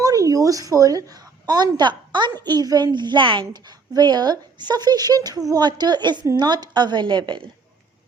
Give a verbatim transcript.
more useful on the uneven land where sufficient water is not available.